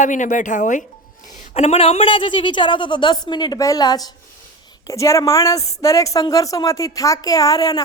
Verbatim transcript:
આવીને બેઠા હોય. અને મને હમણાં જ હજી વિચાર આવતો હતો દસ મિનિટ પહેલાં જ કે જ્યારે માણસ દરેક સંઘર્ષોમાંથી થાકે હારે અને